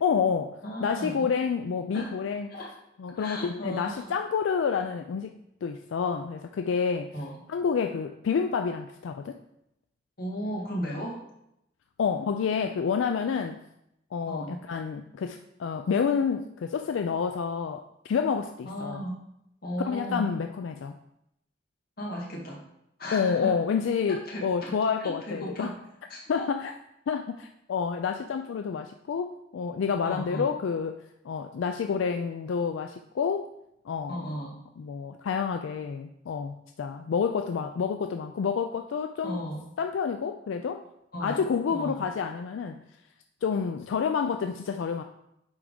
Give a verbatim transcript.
어어 아. 나시고랭, 뭐 미고랭 어, 그런 것도 있는데 어. 나시 짬뿌르라는 음식도 있어. 그래서 그게 어. 한국의 그 비빔밥이랑 비슷하거든. 오, 그럼 매워? 어 거기에 그 원하면은 어 어. 약간 그 어, 매운 그 소스를 넣어서 비벼 먹을 수도 있어. 아, 그러면 약간 어. 매콤해져. 아, 맛있겠다. 어, 어, 왠지 배, 어, 좋아할 것 같아, 배고파. 네가. 어, 나시 짬뿌르도 맛있고, 어, 네가 어, 말한 대로 어, 그 어, 나시고랭도 맛있고, 어, 어, 뭐 다양하게 어, 진짜 먹을 것도 많, 먹을 것도 많고 먹을 것도 어, 좀 어, 싼 편이고 그래도 어, 아주 고급으로 어, 가지 않으면은 좀 저렴한 것들은 진짜 저렴한.